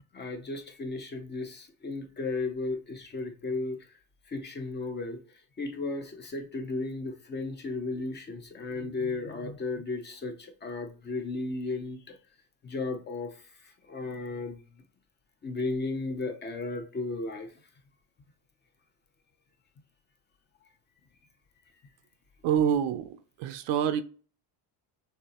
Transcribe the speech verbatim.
I just finished this incredible historical fiction novel. It was set during the French Revolutions, and their author did such a brilliant job of uh, bringing the era to life. Oh, historic